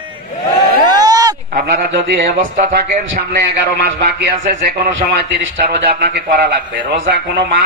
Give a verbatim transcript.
আপনারা যদি এই অবস্থা থাকেন, সামনে এগারো মাস বাকি আছে, যে কোনো সময় তিরিশটা রোজা আপনাকে করা লাগবে। রোজা কোনো